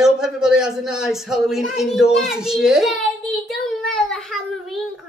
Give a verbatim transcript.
I hope everybody has a nice Halloween Daddy, indoors Daddy, this year. Daddy, don't wear the Halloween